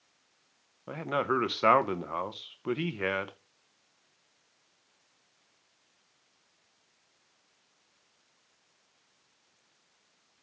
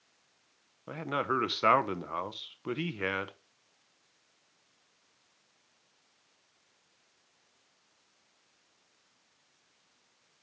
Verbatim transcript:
I had not heard a sound in the house, but he had.